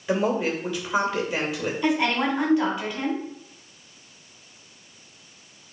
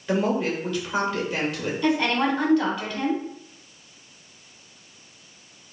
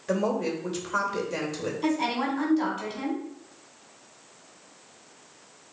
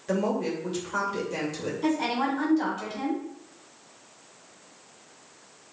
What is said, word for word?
the motive which prompted them to it. Has anyone undoctored him?